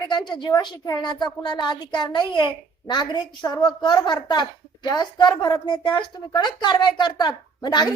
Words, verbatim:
नागरिकांच्या जीवाशी खेळण्याचा कुणाला अधिकार नाहीये. नागरिक सर्व कर भरतात, ज्यावेळेस कर भरत नाही त्यावेळेस तुम्ही कडक कारवाई करतात.